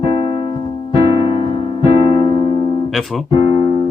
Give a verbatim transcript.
F